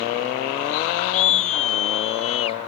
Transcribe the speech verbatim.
(no speech)